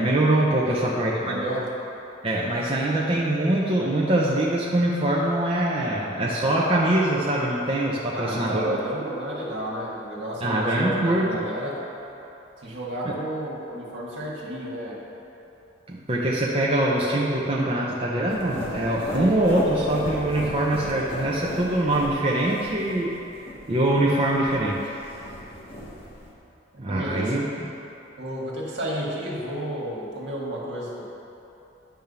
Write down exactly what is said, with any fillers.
Melhorou um pouco essa parte. Melhor. É, mas ainda tem muito, muitas ligas que o uniforme não é, é só a camisa, sabe? Não tem os Ah, não, patrocinadores. aí não, não é legal, né? O negócio é Ah, daí eu você não ver a curto. galera se jogar com o uniforme certinho, né? Porque você pega os times do campeonato italiano, é um ou outro só tem o uniforme certo. O resto é tudo nome diferente e, e o uniforme diferente. Ah, Beleza. aí Vou, vou ter que sair aqui, vou comer alguma coisa